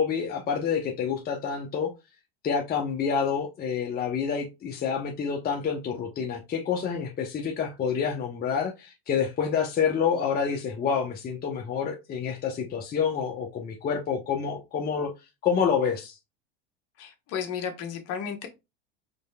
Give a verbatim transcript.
hobby, aparte de que te gusta tanto, te ha cambiado, eh, la vida y y se ha metido tanto en tu rutina? ¿Qué cosas en específicas podrías nombrar que después de hacerlo ahora dices: "Guau, me siento mejor en esta situación o o con mi cuerpo"? ¿Cómo cómo cómo lo ves? Pues mira, principalmente